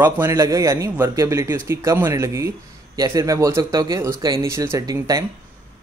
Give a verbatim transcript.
drop होने लगेगा, यानी वर्केबिलिटी उसकी कम होने लगेगी, या फिर मैं बोल सकता हूँ कि उसका इनिशियल सेटिंग टाइम